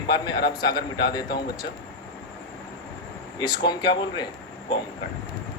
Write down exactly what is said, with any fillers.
एक बार मैं अरब सागर मिटा देता हूँ बच्चा। इसको हम क्या बोल रहे हैं? कोंकण।